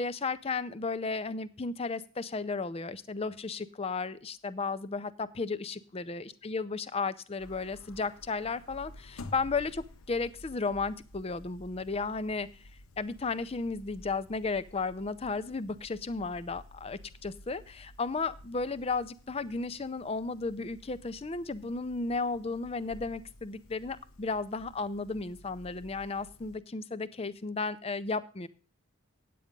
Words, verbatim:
Yaşarken, böyle, hani, Pinterest'te şeyler oluyor, işte, loş ışıklar, işte, bazı, böyle, hatta peri ışıkları, işte, yılbaşı ağaçları, böyle, sıcak çaylar falan. Ben, böyle, çok gereksiz romantik buluyordum bunları. Ya, hani, ya, bir tane film izleyeceğiz, ne gerek var buna tarzı bir bakış açım vardı a açıkçası. Ama, böyle, birazcık daha gün ışığının olmadığı bir ülkeye taşınınca bunun ne olduğunu ve ne demek istediklerini biraz daha anladım insanların. Yani, aslında kimse de keyfinden, eee, yapmıyor.